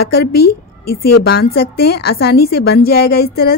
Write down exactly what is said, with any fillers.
कर भी इसे बांध सकते हैं, आसानी से बन जाएगा इस तरह।